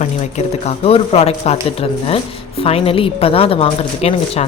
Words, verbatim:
பண்ணி வைக்கிறதுக்காக ஒரு ப்ராடக்ட் பார்த்துட்டு இருந்தேன். ஃபைனலி இப்போ தான் அதை வாங்குறதுக்கே எனக்கு சான்ஸ்